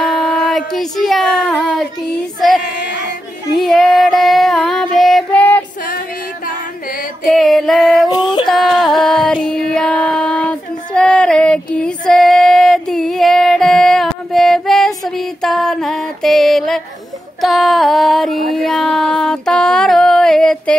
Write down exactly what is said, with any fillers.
किसिया किसे येड़े आवे बेट सवितांडे तेल उतारिया किसरे किसे दिएड़े आवे बेट सवितान तेल उतारिया तारो ए